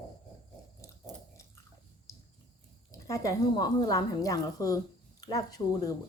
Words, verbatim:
ถ้าจะให้หมอให้ลำแหมอย่างก็คือรากชูหรือ